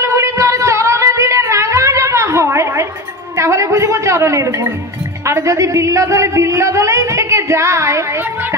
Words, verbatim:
চরণে দিলে রাঙা জামা হয় তাহলে বুঝবো চরণের গুণ। আর যদি বিল্লদলে বিল্লদলেই থেকে যায়